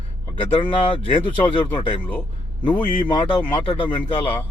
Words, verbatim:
గద్దరన్న జయంతి ఉత్సవాలు జరుగుతున్న టైంలో నువ్వు ఈ మాట మాట్లాడడం వెనకాల